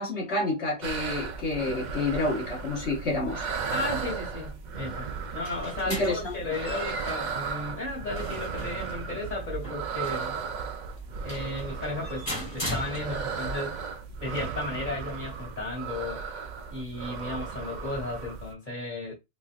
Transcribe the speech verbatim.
más mecánica que, que, que hidráulica, como si dijéramos. Ah, sí, sí, sí. No, no, o sea, interesante. Que la hidráulica, ah, claro que lo que te digo me interesa, pero porque eh, mi pareja pues estaba en eso, entonces de cierta manera ella me iba contando y me iba mostrando cosas, entonces